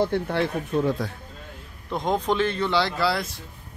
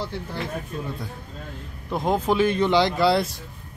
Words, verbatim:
बहुत इंतहाई खूबसूरत है। तो होपफुली यू लाइक गाइस।